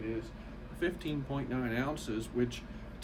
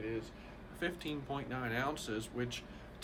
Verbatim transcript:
is fifteen point nine ounces, which